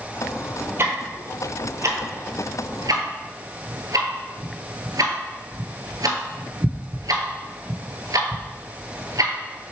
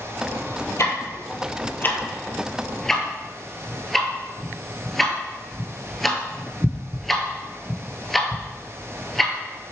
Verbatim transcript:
(no speech)